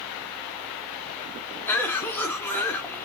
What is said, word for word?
(no speech)